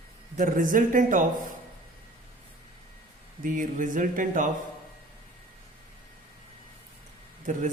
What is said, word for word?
The resultant of the resultant of the